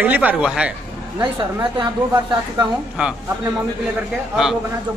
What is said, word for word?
पहली बार हुआ है? नहीं सर, मैं तो यहाँ दो बार से आ चुका हूँ। हाँ। अपने मम्मी को लेकर के और हाँ। लोग हैं जो